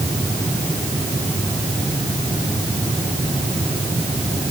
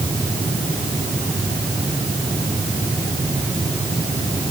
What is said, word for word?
(no speech)